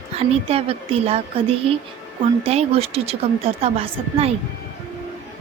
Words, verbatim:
आणि त्या व्यक्तीला कधीही कोणत्याही गोष्टीची कमतरता भासत नाही.